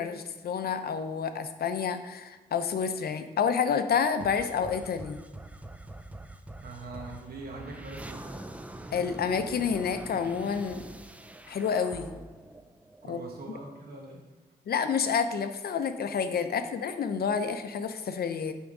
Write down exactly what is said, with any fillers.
برشلونة او اسبانيا او سويسرا. يعني اول حاجة قلتها باريس او ايطالي. اها، ليه عجبك باريس؟ الاماكن هناك عموما حلوة قوي. و... كرواسون بقى وكده ولا ايه؟ لا مش اكل، بس اقول لك الحاجة، الاكل ده احنا بندور عليه اخر حاجة في السفريات.